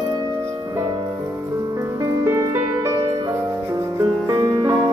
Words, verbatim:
(no speech)